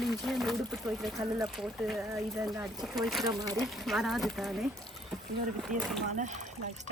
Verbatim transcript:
இஞ்சி அந்த உடுப்பு துவைக்கிற கல்லில் போட்டு இதெல்லாம் அடித்து துவைக்கிற மாதிரி வராது தானே. இன்னொரு வித்தியாசமான லைஃப் ஸ்டைல்.